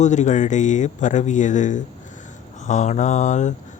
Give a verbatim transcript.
சகோதரிகளிடையே பரவியது. ஆனால்